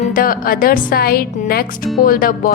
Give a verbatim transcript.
the other side. Next fold the bottom